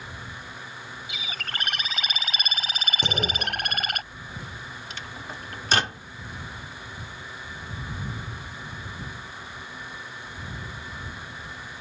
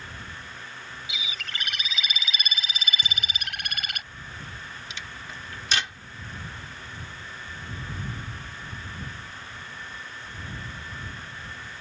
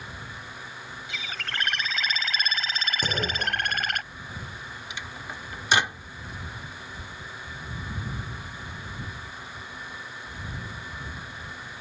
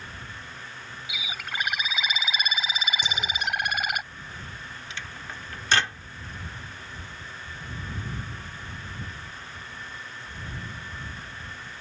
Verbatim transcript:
(no speech)